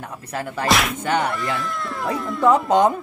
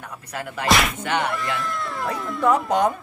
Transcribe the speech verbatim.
Nakapisa na tayo isa. Yan. Ay, ang tapang.